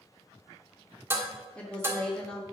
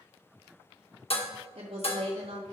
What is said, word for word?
It was late in the